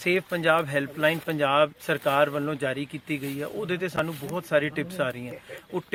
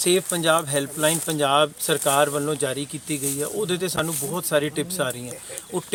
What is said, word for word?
Safe Punjab helpline Punjab ਸਰਕਾਰ ਵੱਲੋਂ ਜਾਰੀ ਕੀਤੀ ਗਈ ਹੈ, ਉਹਦੇ ਤੇ ਸਾਨੂੰ ਬਹੁਤ ਸਾਰੀ ਟਿਪਸ ਆ ਰਹੀਆਂ। ਉਹ